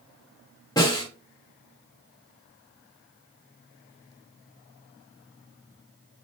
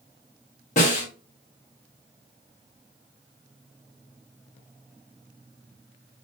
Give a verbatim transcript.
(no speech)